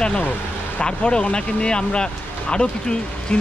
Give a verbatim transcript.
কেন হোক, তারপরে ওনাকে নিয়ে আমরা আরও কিছু